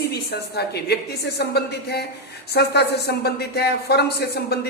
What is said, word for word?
किसी भी संस्था के व्यक्ति से संबंधित है, संस्था से संबंधित है, फर्म से संबंधित